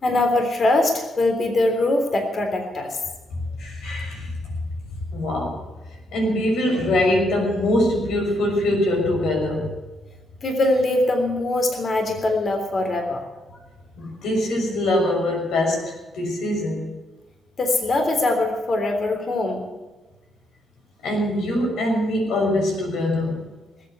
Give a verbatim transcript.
And our trust will be the roof that protect us. Wow. And we will write the most beautiful future together. We will live the most magical love forever. This is love our best decision. This love is our forever home. And you and me always together.